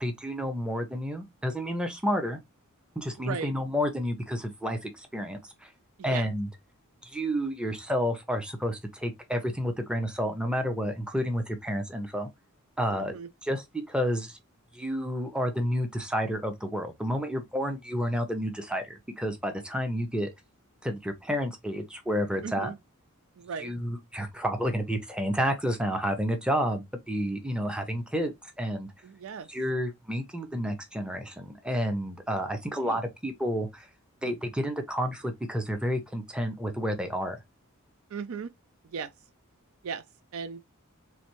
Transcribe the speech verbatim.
they do know more than you. Doesn't mean they're smarter. It just means right. they know more than you because of life experience. Yeah. And you yourself are supposed to take everything with a grain of salt, no matter what, including with your parents' info. Uh, mm-hmm. Just because you are the new decider of the world. The moment you're born, you are now the new decider. Because by the time you get to your parents' age, wherever it's mm-hmm. at, right. you, you're probably going to be paying taxes now, having a job, be you know having kids, and yes. you're making the next generation. And uh, I think a lot of people they, they get into conflict because they're very content with where they are. Mm-hmm. Yes, yes, and